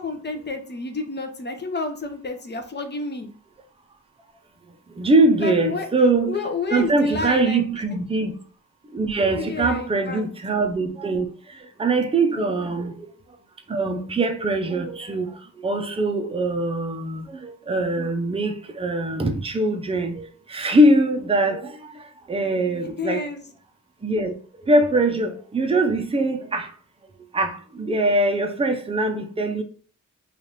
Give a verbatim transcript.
home ten thirty, you did nothing. I came back home seven thirty, you're flogging me. Do you Like get? where So where, where is the sometimes you line? can't really Like predict. Yes, you yeah, can't you can't. predict how they think, and I think um, um, peer pressure to also uh, uh, make um, children feel that uh, like Yes. yes, peer pressure. You just be saying ah ah, yeah, your friends will now be telling